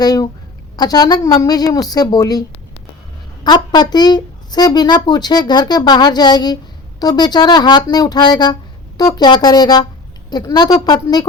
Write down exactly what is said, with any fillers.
गई हूँ। अचानक मम्मी जी मुझसे बोली, अब पति से बिना पूछे घर के बाहर जाएगी तो बेचारा हाथ नहीं उठाएगा तो क्या करेगा। इतना तो पत्नी को